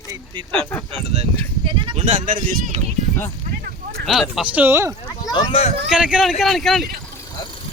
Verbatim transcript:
అందరు తీసుకుంటాం ఫస్ట్ కిరణ్ కిరణ్ కిరణ్ కిరణ్